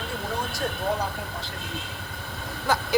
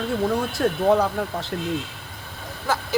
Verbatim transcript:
মনে হচ্ছে দল আপনার পাশে নেই না।